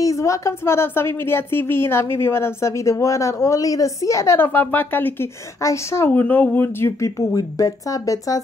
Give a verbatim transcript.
Welcome to Madam Sabi Media T V. And me be Madam Sabi, the one and only, the C N N of Abakaliki. I shall will not wound you people with better, better